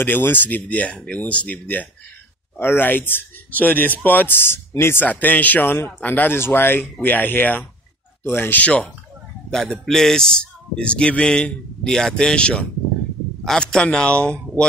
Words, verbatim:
They won't sleep there. They won't sleep there. All right. So the sports needs attention, and that is why we are here to ensure that the place is given the attention. After now, what